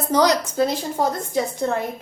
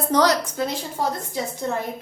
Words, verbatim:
no explanation for this, just write